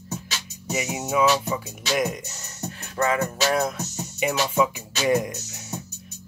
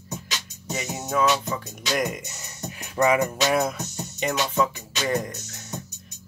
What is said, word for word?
Yeah, you know I'm fucking lit. Riding around in my fucking whip.